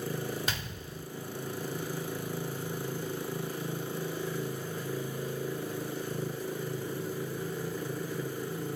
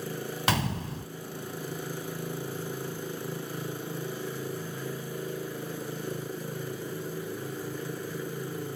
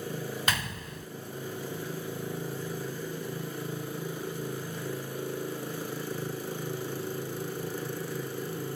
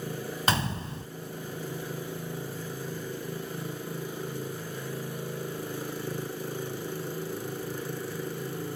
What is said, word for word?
(no speech)